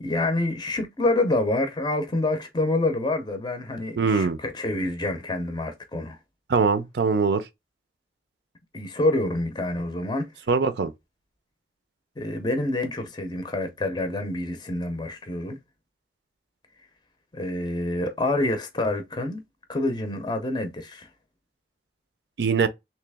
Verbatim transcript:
Yani şıkları da var. Altında açıklamaları var da ben hani Hmm. şıkka çevireceğim kendim artık onu. Tamam, tamam olur. İyi, soruyorum bir tane o zaman. Sor bakalım. Ee, benim de en çok sevdiğim karakterlerden birisinden başlıyorum. Ee, Arya Stark'ın kılıcının adı nedir? İğne.